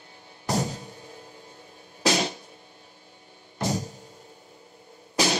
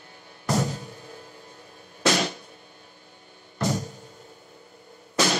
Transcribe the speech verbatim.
(no speech)